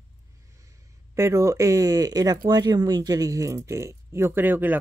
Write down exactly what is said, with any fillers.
Pero eh, el acuario es muy inteligente. Yo creo que el